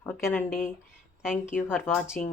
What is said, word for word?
ఓకేనండి. Thank you for watching.